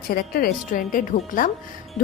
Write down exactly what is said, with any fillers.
একটা রেস্টুরেন্টে ঢুকলাম।